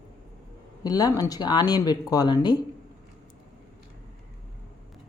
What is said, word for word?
ఇలా మంచిగా ఆనియన్ పెట్టుకోవాలండి.